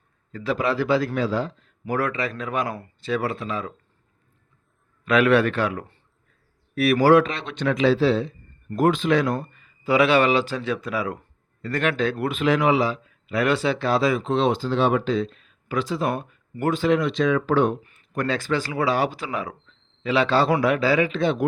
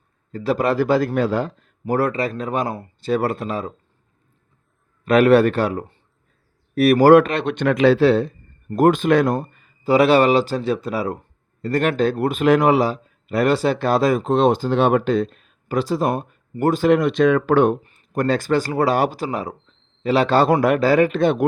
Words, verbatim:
యుద్ధ ప్రాతిపదిక మీద మూడో ట్రాక్ నిర్మాణం చేపడుతున్నారు రైల్వే అధికారులు. ఈ మూడో ట్రాక్ వచ్చినట్లయితే గూడ్స్ లైను త్వరగా వెళ్ళొచ్చని చెప్తున్నారు. ఎందుకంటే గూడ్స్ లైన్ వల్ల రైల్వే శాఖ ఆదాయం ఎక్కువగా వస్తుంది కాబట్టి ప్రస్తుతం గూడ్స్ లైన్ వచ్చేటప్పుడు కొన్ని ఎక్స్ప్రెస్లను కూడా ఆపుతున్నారు. ఇలా కాకుండా డైరెక్ట్గా